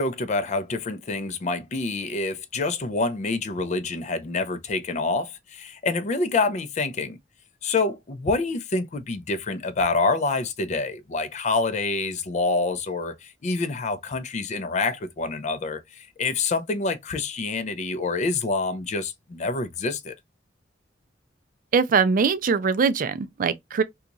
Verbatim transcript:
joked about how different things might be if just one major religion had never taken off. And it really got me thinking. So, what do you think would be different about our lives today, like holidays, laws, or even how countries interact with one another, if something like Christianity or Islam just never existed? If a major religion like Chr-